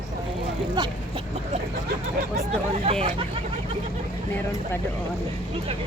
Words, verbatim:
Tapos doon din. Meron pa doon.